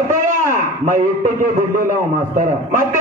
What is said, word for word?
ಮೈ ಇಟ್ಟಕ್ಕೆ ಬಿಡ್ಲಿಲ್ಲ ಮಾಸ್ತರ ಮತ್ತೆ